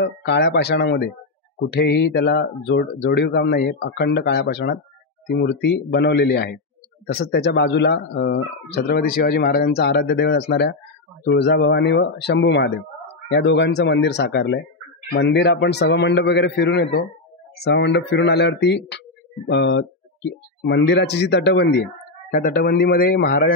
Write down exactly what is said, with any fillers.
काळ्या पाषाणामध्ये कुठेही त्याला जोड जोडीव काम नाही आहे, अखंड काळ्या पाषाणात ती मूर्ती बनवलेली आहे। तसंच त्याच्या बाजूला छत्रपती शिवाजी महाराजांचा आराध्य दैवत असणाऱ्या तुळजाभवानी व शंभू महादेव या दोघांचं मंदिर साकारलं आहे। मंदिर आपण सभामंडप वगैरे फिरून येतो। सभामंडप फिरून आल्यावरती मंदिराची जी तटबंदी आहे त्या तटबंदीमध्ये महाराज